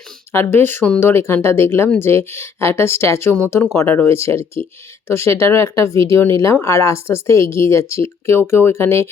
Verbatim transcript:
আর বেশ সুন্দর এখানটা দেখলাম যে একটা স্ট্যাচু মতন করা রয়েছে আর কি। তো সেটারও একটা ভিডিও নিলাম আর আস্তে আস্তে এগিয়ে যাচ্ছি। কেউ কেউ এখানে